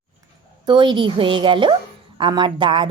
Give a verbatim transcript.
তৈরি হয়ে গেল আমার দারুণ